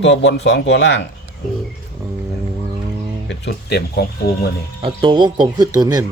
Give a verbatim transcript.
ตัวบนสองตัวล่างเป็นชุดเต็มของปูมือนี่เอาตัววงกลมคือตัวเน้น